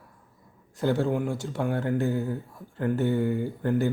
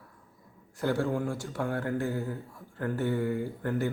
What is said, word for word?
சில பேர் ஒன்று வச்சுருப்பாங்க, ரெண்டு ரெண்டு ரெண்டு